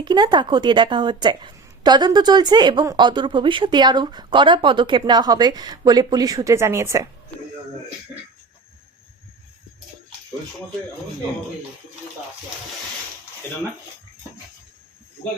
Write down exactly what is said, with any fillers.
কিনা তা খতিয়ে দেখা হচ্ছে। তদন্ত চলছে এবং অদূর ভবিষ্যতে আরো কড়া পদক্ষেপ নেওয়া হবে বলে পুলিশ সূত্রে জানিয়েছে।